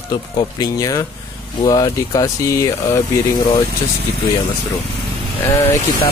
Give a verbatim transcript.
tutup koplingnya buat dikasih uh, bearing roaches gitu ya Mas Bro. Uh, kita